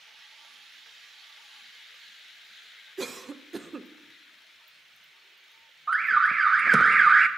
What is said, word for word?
(no speech)